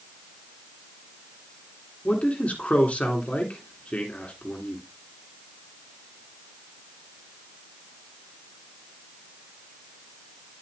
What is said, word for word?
"What did his crow sound like?" Jane asked one evening.